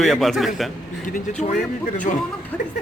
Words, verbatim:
yaparsın işte. Gidince çoğuya gideriz. Çoğunun parası.